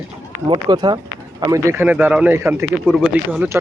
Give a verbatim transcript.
মোট কথা আমি যেখানে দাঁড়ানো এখান থেকে পূর্ব দিকে হলো